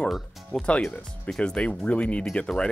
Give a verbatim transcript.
will tell you this because they really need to get the right